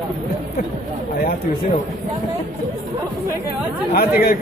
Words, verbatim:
Hai altri che se no. Altri che